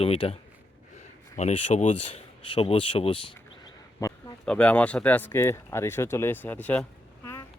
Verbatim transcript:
জমিটা মানে সবুজ সবুজ সবুজ। তবে আমার সাথে আজকে আরিশাও চলে এসেছে। আরিশা